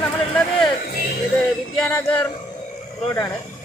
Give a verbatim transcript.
നമ്മളുള്ളത് ഇത് വിദ്യാനഗർ റോഡാണ്.